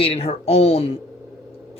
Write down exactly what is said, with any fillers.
in her own